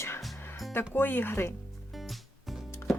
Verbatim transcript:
такої гри.